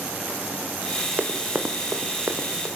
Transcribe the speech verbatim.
(no speech)